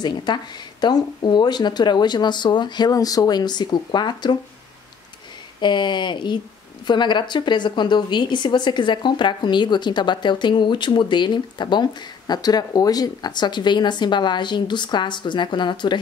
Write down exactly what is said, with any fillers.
tá? Então, o Hoje, Natura Hoje lançou, relançou aí no ciclo quatro, é, e foi uma grata surpresa quando eu vi. E se você quiser comprar comigo aqui em Taubaté, eu tenho o último dele, tá bom? Natura Hoje, só que veio nessa embalagem dos clássicos, né? Quando a Natura